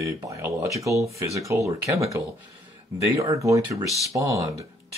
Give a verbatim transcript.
biological, physical, or chemical, they are going to respond